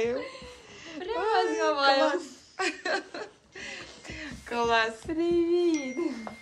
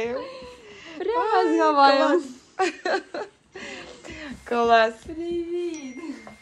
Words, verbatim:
Прямо. Клас. Клас. Привіт.